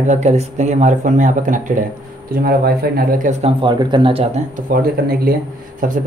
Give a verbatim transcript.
Network क्या देख सकते हैं कि हमारे फ़ोन में यहाँ पर कनेक्टेड है। तो जो हमारा वाईफाई नेटवर्क है उसका हम फॉरवर्ड करना चाहते हैं। तो फॉरवर्ड करने के लिए सबसे